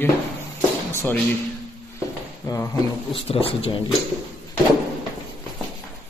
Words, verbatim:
Sorry जी, हम लोग उस तरफ से जाएंगे।